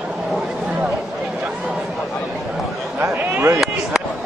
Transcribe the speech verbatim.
Brilliant.